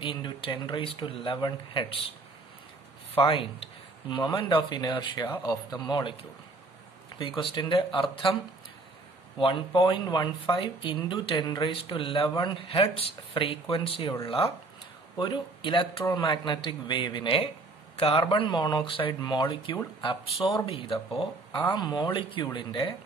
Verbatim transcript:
into ten raised to eleven hertz. Find moment of inertia of the molecule. ഈ ക്വസ്റ്റ്യന്റെ അർത്ഥം one point one five into ten raised to eleven hertz frequency ഉള്ള ഒരു electromagnetic വേവിനെ carbon monoxide molecule absorb ചെയ്തപ്പോൾ ആ മോളിക്യൂളിന്റെ